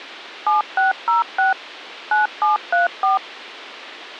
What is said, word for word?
(no speech)